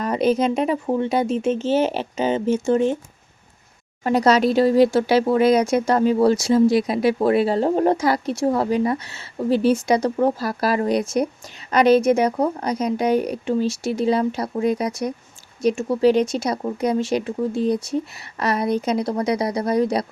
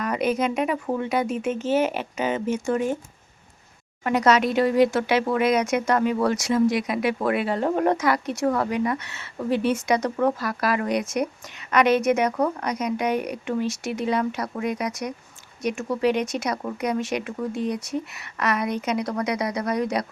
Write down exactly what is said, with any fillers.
আর এখানটা ফুলটা দিতে গিয়ে একটা ভেতরে মানে গাড়ির ওই ভেতরটায় পড়ে গেছে, তো আমি বলছিলাম যে এখানটায় পড়ে গেল, বললো থাক কিছু হবে না, নিচটা তো পুরো ফাঁকা রয়েছে। আর এই যে দেখো এখানটায় একটু মিষ্টি দিলাম ঠাকুরের কাছে, যেটুকু পেরেছি ঠাকুরকে আমি সেটুকু দিয়েছি। আর এখানে তোমাদের দাদাভাইও দেখো